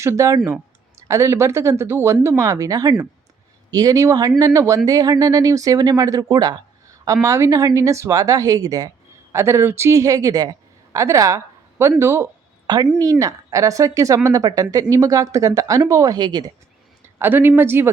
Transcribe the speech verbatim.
ಶುದ್ಧ ಹಣ್ಣು, ಅದರಲ್ಲಿ ಬರ್ತಕ್ಕಂಥದ್ದು ಒಂದು ಮಾವಿನ ಹಣ್ಣು. ಈಗ ನೀವು ಹಣ್ಣನ್ನು ಒಂದೇ ಹಣ್ಣನ್ನು ನೀವು ಸೇವನೆ ಮಾಡಿದ್ರೂ ಕೂಡ ಆ ಮಾವಿನ ಹಣ್ಣಿನ ಸ್ವಾದ ಹೇಗಿದೆ, ಅದರ ರುಚಿ ಹೇಗಿದೆ, ಅದರ ಒಂದು ಹಣ್ಣಿನ ರಸಕ್ಕೆ ಸಂಬಂಧಪಟ್ಟಂತೆ ನಿಮಗಾಗ್ತಕ್ಕಂಥ ಅನುಭವ ಹೇಗಿದೆ, ಅದು ನಿಮ್ಮ ಜೀವ